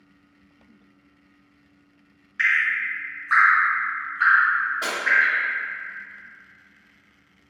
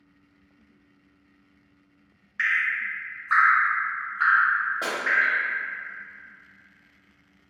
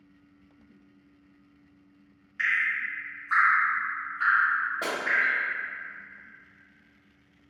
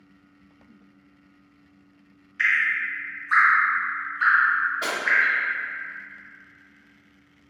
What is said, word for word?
(no speech)